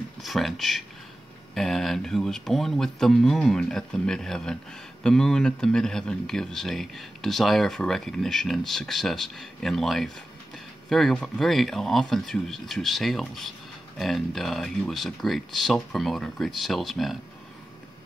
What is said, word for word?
French, and who was born with the moon at the midheaven. The moon at the midheaven gives a desire for recognition and success in life, very very often through through sales, and uh, he was a great self-promoter, a great salesman.